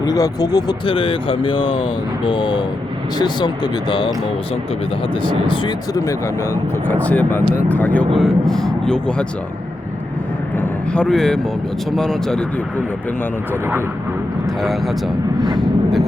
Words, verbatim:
우리가 고급 호텔에 가면 뭐 칠 성급이다 뭐 오 성급이다 하듯이 스위트룸에 가면 그 가치에 맞는 가격을 요구하죠. 어, 하루에 뭐 몇 천만 원짜리도 있고 몇 백만 원짜리도 있고 다양하죠. 근데